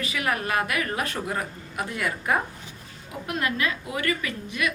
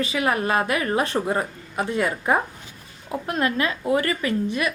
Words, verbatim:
Artificial അല്ലാതെ ഉള്ള sugar അത് ചേർക്കുക. ഒപ്പം തന്നെ ഒരു പിഞ്ച്